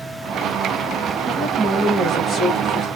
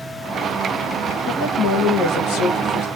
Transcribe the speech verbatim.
Morning was observed